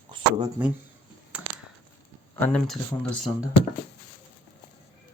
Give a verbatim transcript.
Kusura bakmayın. Annemin telefonu da ıslandı.